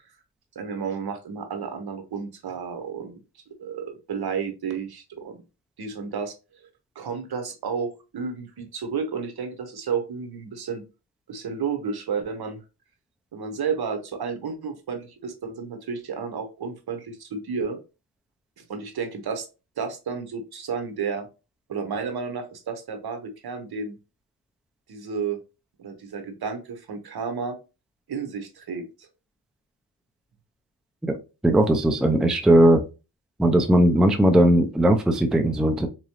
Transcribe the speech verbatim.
sagen wir mal, man macht immer alle anderen runter und, äh, beleidigt und dies und das, kommt das auch irgendwie zurück. Und ich denke, das ist ja auch irgendwie 'n bisschen bisschen logisch, weil wenn man wenn man selber zu allen unfreundlich ist, dann sind natürlich die anderen auch unfreundlich zu dir. Und ich denke, dass das dann sozusagen der oder meiner Meinung nach ist das der wahre Kern, den diese oder dieser Gedanke von Karma in sich trägt. Ja, ich denke auch, dass das ein echter und dass man manchmal dann langfristig denken sollte.